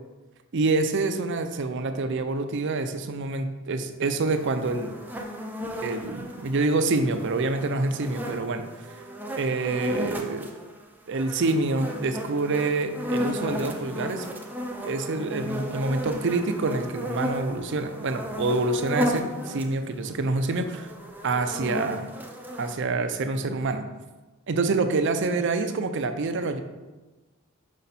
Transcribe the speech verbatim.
Y ese es una, según la teoría evolutiva, ese es un momento, es eso de cuando el, el- yo digo simio, pero obviamente no es el simio, pero bueno, eh, el simio descubre el uso del dedo pulgar, es, es el, el- el momento crítico en el que el humano evoluciona, bueno, o evoluciona ese simio, que yo sé que no es un simio, hacia, hacia ser un ser humano. Entonces lo que él hace ver ahí es como que la piedra lo,